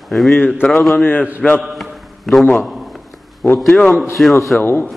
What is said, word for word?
Еми, трябва да ми е свят дома. Отивам си на село,